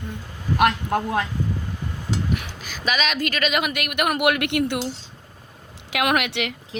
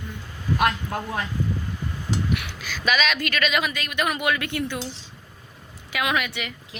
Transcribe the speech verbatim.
আয় বাবু আয়। দাদা ভিডিওটা যখন দেখবি তখন বলবি কিন্তু কেমন হয়েছে।